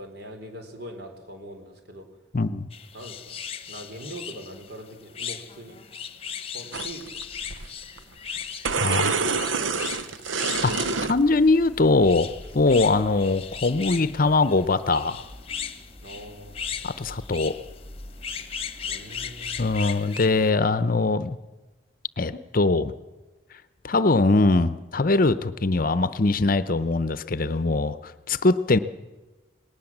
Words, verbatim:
値上げがすごいなとか思うんですけど、うん、なんだろうな、原料とか何からできる、もう普通にあ、単純に言うともうあの小麦、卵、バター、あと砂糖、うん、であのえっと多分食べる時にはあんま気にしないと思うんですけれども、作って